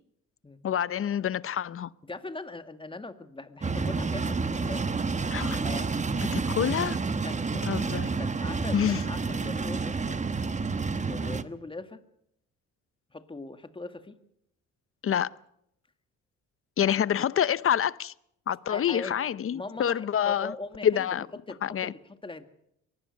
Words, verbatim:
مم. وبعدين بنطحنها. انت عارفه ان انا ان ان انا كنت بح- بحب اكلها بتاكلها؟ كده. عارفه عارفه اللي بيعملوا بالقرفه، حطوا حطوا قرفه فيه. لا يعني احنا بنحط قرفة على الأكل، على الطبيخ عادي، ماما شوربة امي اكيد كده بتحط بتحط حاجات. بتحط العلبه